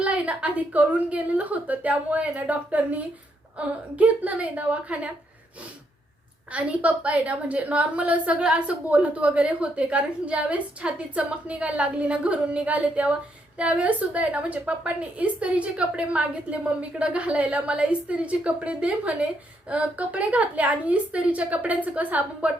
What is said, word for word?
आहे ना आधी कळून गेलेलं होतं, त्यामुळे ना डॉक्टरनी घेतलं नाही दवाखान्यात. आणि पप्पा आहे ना म्हणजे नॉर्मल सगळं असं बोलत वगैरे होते, कारण ज्यावेळेस छातीत चमक निघायला लागली ना घरून निघाले तेव्हा त्यावेळेस सुद्धा आहे ना म्हणजे पप्पांनी इस्त्रीचे कपडे मागितले मम्मीकडे घालायला, मला इस्त्रीचे कपडे दे म्हणे. कपडे घातले आणि इस्त्रीच्या कपड्यांचं कसं आपण